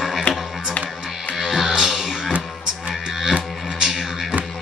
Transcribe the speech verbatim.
(no speech)